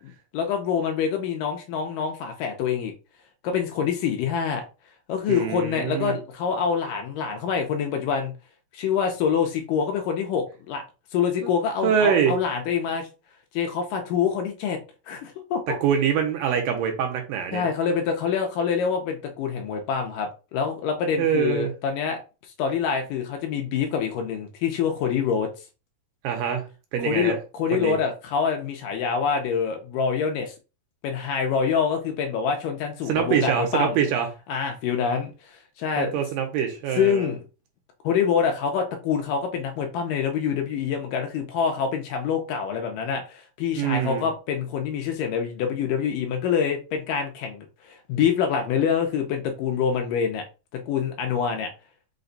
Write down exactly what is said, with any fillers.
แล้วก็โรมันเรย์ก็มีน้องน้องน้องฝาแฝดตัวเองอีกก็เป็นคนที่สี่ที่ห้าก็คือคนเนี่ยแล้วก็เขาเอาหลานหลานเข้ามาอีกคนนึงปัจจุบันชื่อว่าโซโลซิกัวก็เป็นคนที่หกละโซโลซิกัวก็เอาเอาเอาหลานตัวเองมาเจคอบฟาทูคนที่เจ็ดตระกูลนี้มันอะไรกับมวยปั้มนักหนาเนี่ยใช่เขาเลยเป็นเขาเรียกเขาเลยเรียกว่าเป็นตระกูลแห่งมวยปั้มครับแล้วแล้วประเด็นคือตอนเนี้ยสตอรี่ไลน์คือเขาจะมีบีฟกับอีกคนนึงที่ชื่อว่าโคดี้โรดส์อ่าฮะเป็นยังไงโคดี้โรดส์อ่ะเขามีฉายาว่า The Royalness เป็น High Royal ก็คือเป็นแบบว่าชนชั้นสูงสนับปิชอ่ะสนับปิชอ่ะอ่าฟิลนั้นใช่ตัวสนับปิชซึ่งโคดี้โรดส์อ่ะเขาก็ตระกูลเขาก็เป็นนักมวยปั้มใน ดับเบิลยู ดับเบิลยู อี เยอะเหมือนกันก็คือพ่อเขาเป็นแชมป์โลกเก่าอะไรแบบนั้นน่ะพี่ชายเขาก็เป็นคนที่มีชื่อเสียงใน ดับเบิลยู ดับเบิลยู อี มันก็เลยเป็นการแข่งบีฟหลักๆในเรื่องก็คือเป็นตระกูลโรมันเรนเนี่ยตระกูลอานัวเนี่ย